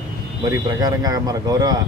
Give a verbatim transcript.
మరి ఈ ప్రకారంగా మన గౌరవ